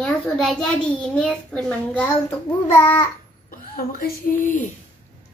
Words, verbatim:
Yang sudah jadi, ini es krim mangga untuk Bunda. Wah, makasih.